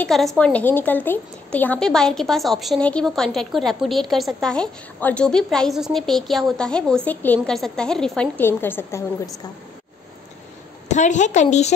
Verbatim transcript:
Correspond नहीं निकलते तो यहाँ पे बायर के पास ऑप्शन है कि वो कॉन्ट्रैक्ट को रेपुडिएट कर सकता है और जो भी प्राइस उसने पे किया होता है वो उसे क्लेम कर सकता है, रिफंड क्लेम कर सकता है उन गुड्स का। थर्ड है कंडीशन